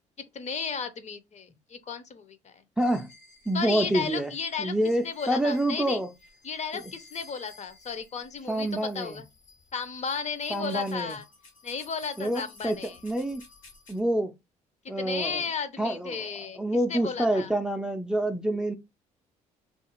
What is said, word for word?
कितने आदमी थे, ये कौन सी मूवी का है? हाँ, सॉरी, ये बहुत इजी डायलॉग है ये डायलॉग ये। किसने बोला अरे था? नहीं रुको। नहीं, ये डायलॉग किसने बोला था? सॉरी, कौन सी मूवी तो सांबा पता ने। होगा। सांबा ने नहीं बोला सांबा था। ने। नहीं बोला था देखो सांबा ने। पहचा नहीं। वो आ, कितने था, आदमी थे, वो किसने बोला पूछता है था? क्या नाम है जो जो मेन